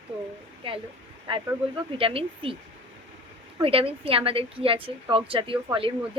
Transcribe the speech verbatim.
তো গেল। তারপর বলবো ভিটামিন সি। ভিটামিন সি আমাদের কি আছে, টক জাতীয় ফলের মধ্যে